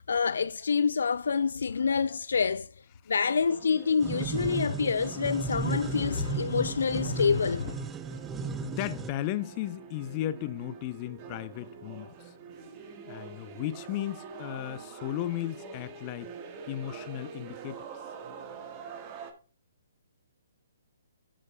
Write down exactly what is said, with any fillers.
Uh, extremes often signal stress. Balanced eating usually appears when someone feels emotionally stable. That balance is easier to notice in private moments, and which means uh, solo meals act like emotional indicators.